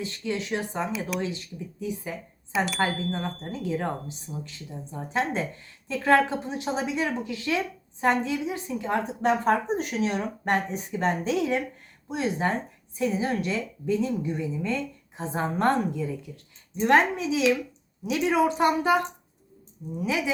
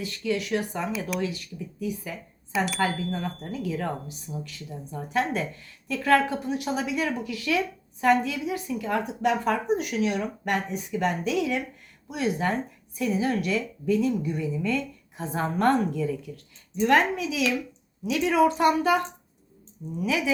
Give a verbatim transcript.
ilişki yaşıyorsan ya da o ilişki bittiyse sen kalbinin anahtarını geri almışsın o kişiden zaten de. Tekrar kapını çalabilir bu kişi. Sen diyebilirsin ki artık ben farklı düşünüyorum. Ben eski ben değilim. Bu yüzden senin önce benim güvenimi kazanman gerekir. Güvenmediğim ne bir ortamda ne de